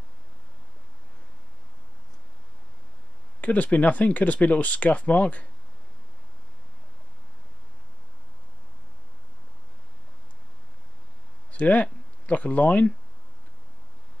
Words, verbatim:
Could just be nothing, could just be a little scuff mark. See that? Like a line.